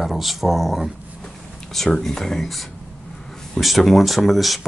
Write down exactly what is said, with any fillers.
battles fall on certain things. We still want some of this